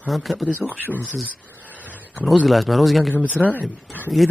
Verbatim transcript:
haben kein Bedies auch schon. Das ist, ich bin ausgeleist, bin rausgegangen von Mitzrayim.